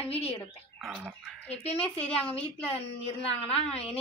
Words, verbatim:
Video எடுப்பேன். ஆமாம், எப்பயுமே சரி அவங்க வீட்டில் இருந்தாங்கன்னா என்ன